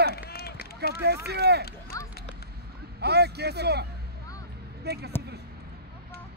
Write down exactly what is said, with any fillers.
Къде си, бе? Ай, Кесо! Нека се дръж.